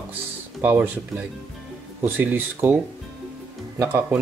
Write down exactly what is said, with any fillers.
power supply, oscilloscope, nakakonect